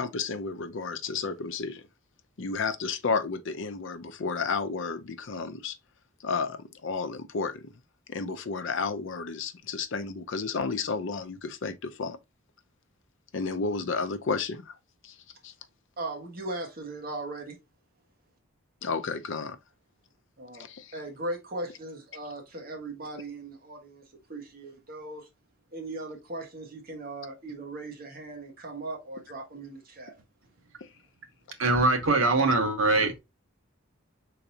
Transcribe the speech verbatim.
encompassing with regards to circumcision. You have to start with the inward before the outward becomes um, all important, and before the outward is sustainable, because it's only so long you could fake the funk. And then what was the other question? Uh, you answered it already. Okay, con. Uh, and great questions uh, to everybody in the audience. Appreciate those. Any other questions, you can uh, either raise your hand and come up or drop them in the chat. And right quick, I want to rate